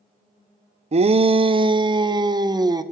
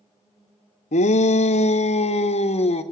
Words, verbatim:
Ooh.